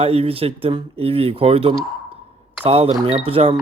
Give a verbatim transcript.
E V çektim. E V'yi koydum. Saldırımı yapacağım.